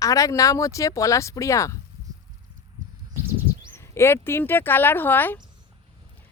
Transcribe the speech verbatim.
আর এক নাম হচ্ছে পলাশপ্রিয়া। এর তিনটে কালার হয়,